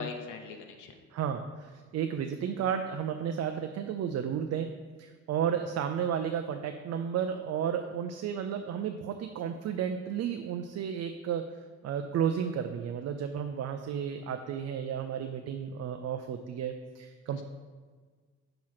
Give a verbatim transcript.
Bike friendly connection. हाँ, एक visiting card हम अपने साथ रखें तो वो ज़रूर दें और सामने वाले का कॉन्टैक्ट नंबर और उनसे मतलब हमें बहुत ही कॉन्फिडेंटली उनसे एक अ, क्लोज़िंग करनी है। मतलब जब हम वहाँ से आते हैं या हमारी मीटिंग अ, ऑफ होती है, कम